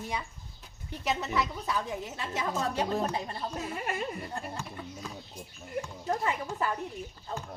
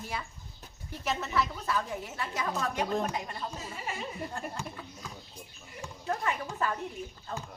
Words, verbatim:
เนี้ยพี่แกนมันไทยก็ผู้สาวใหญ่ดิแล้วแกเขาบอกเมียคนไหนมันเขาพูดแล้วถ่ายกับผู้สาวที่ดีเอา